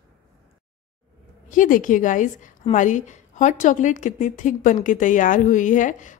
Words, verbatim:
ये देखिए गाइस, हमारी हॉट चॉकलेट कितनी थिक बन के तैयार हुई है